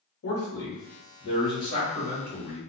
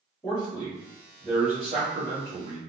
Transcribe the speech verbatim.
Fourthly, there is a sacramental reason.